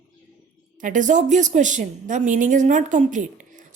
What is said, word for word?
That is the obvious question. The meaning is not complete.